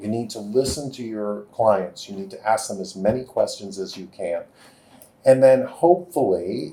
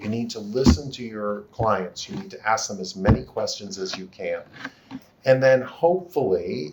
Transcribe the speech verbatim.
You need to listen to your clients. You need to ask them as many questions as you can. And then hopefully